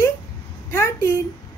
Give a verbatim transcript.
thirteen.